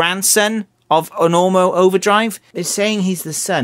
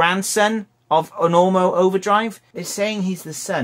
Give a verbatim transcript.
grandson of Enormo Overdrive. They're saying he's the son.